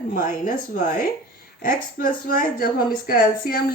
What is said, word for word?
Minus Y x plus Y. जब हम इसका एलसीएम